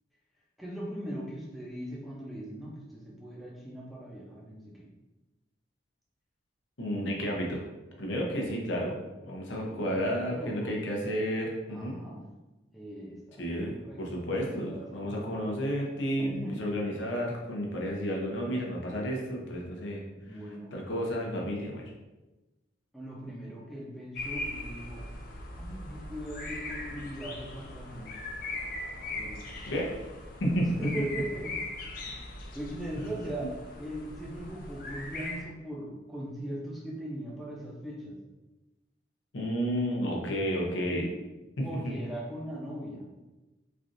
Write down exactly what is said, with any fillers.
¿Qué es lo primero que usted dice cuando le dicen, no, que usted se puede ir a China para viajar y no sé qué? Mm, ¿En qué ámbito? Primero que sí, claro. Vamos a cuadrar, qué es lo que hay que Económico. hacer. Ujú. Ajá. Eh, está Sí, por correcto. supuesto. Vamos a conocer, tin, empiezo a organizar con mi pareja si algo, no, mira, va a pasar esto, entonces no sé, Bueno, tal cosa, mi familia, bueno. lo primero que él pensó y dijo, ay, yo pude ir con mi viaje fantasmal. Eh, ¿Qué? Puede creerlo, o sea, él se preocupó por viajes o por conciertos que tenía para esas fechas, Mm, ok, ok. porque era con la novia.